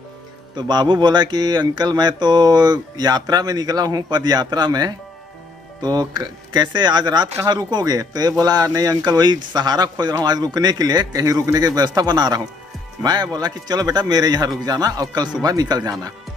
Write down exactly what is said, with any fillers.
तो बाबू बोला कि अंकल मैं तो यात्रा में निकला हूँ, पद यात्रा में, तो कैसे आज रात कहाँ रुकोगे? तो ये बोला नहीं अंकल वही सहारा खोज रहा हूँ आज रुकने के लिए, कहीं रुकने की व्यवस्था बना रहा हूँ। मैं बोला कि चलो बेटा मेरे यहाँ रुक जाना और कल सुबह निकल जाना।